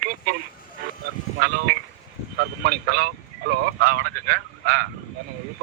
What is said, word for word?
Hello sir, good morning. Hello hello ஆ வணக்கங்க. ஆ